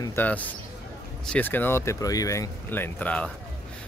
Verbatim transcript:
si es que no te prohíben la entrada.